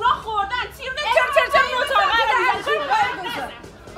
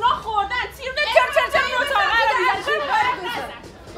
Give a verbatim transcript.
را خوردن تیر چر چر چر اتاق را دیدن